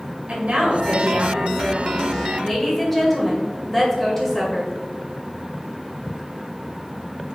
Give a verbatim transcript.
And now it's at the after the ceremony. Ladies and gentlemen, let's go to supper.